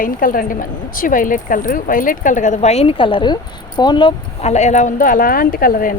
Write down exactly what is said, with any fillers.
Wine colour అండి, మంచి violet colour, violet colour కాదు వైన్ కలరు, ఫోన్లో అలా ఎలా ఉందో అలాంటి కలర్.